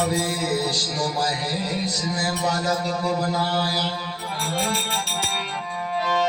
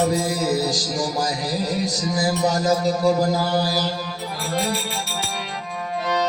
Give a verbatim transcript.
विष्णु महेश ने बालक को बनाया।